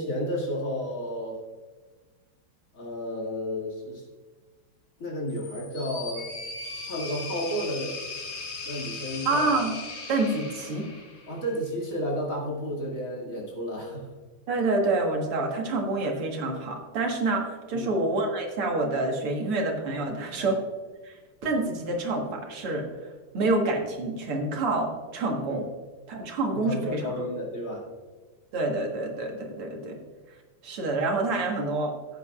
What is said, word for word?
前的时候，呃，是那个女孩叫唱那个泡沫的那女生啊，邓紫棋。啊，邓紫棋是来到大瀑布这边演出了。对对对，我知道，她唱功也非常好。但是呢，就是我嗯，问了一下我的学音乐的朋友，他说邓紫棋的唱法是没有感情，全靠唱功，她唱功是非常好。全靠高音的，对吧？对对对对对对对，是的。然后她还有很多